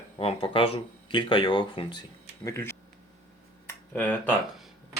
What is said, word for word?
вам покажу кілька його функцій. Виключ... Е, так,